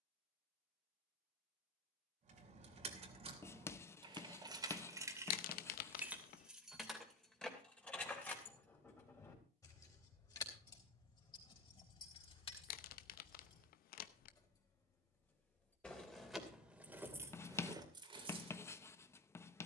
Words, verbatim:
(no speech)